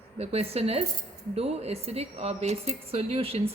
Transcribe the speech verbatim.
The question is, do acidic or basic solutions